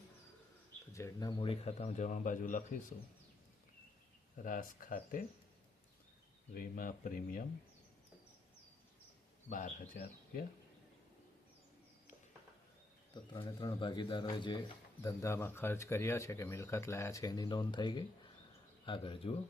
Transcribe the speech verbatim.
તો ઝેડના મૂડી ખાતામાં જમા બાજુ લખીશું રાસ ખાતે વીમા પ્રીમિયમ બાર હજાર રૂપિયા। તો ત્રણે ત્રણ ભાગીદારોએ જે ધંધામાં ખર્ચ કર્યા છે કે મિલકત લાયા છે એની નોંધ થઈ ગઈ। આગળ જુઓ,